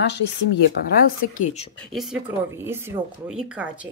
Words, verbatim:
нашей семье понравился кетчуп. И свекрови, и свекру, и Кате,